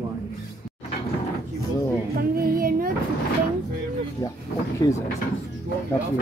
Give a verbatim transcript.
So. Können wir hier nur zu trinken? Ja, und Käse essen.